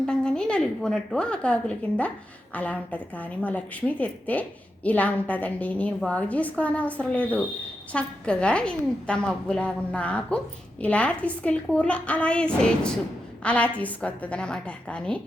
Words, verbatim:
కానీ నలిగిపోనట్టు ఆ కాకుల కింద అలా ఉంటుంది. కానీ మా లక్ష్మి తెస్తే ఇలా ఉంటుందండి. నేను బాగు చేసుకోని అవసరం లేదు, చక్కగా ఇంత మబ్బులాగా ఉన్న ఆకు ఇలా తీసుకెళ్ళి కూరలో అలా వేసేయచ్చు, అలా తీసుకొస్తుంది అన్నమాట. కానీ